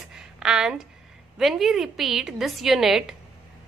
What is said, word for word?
And when we repeat this unit